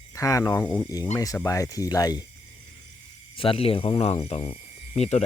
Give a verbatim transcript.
ถ้าน้องอุ๋งอิ๋งไม่สบายทีไรสัตว์เลี้ยงของน้องต้องมีตัว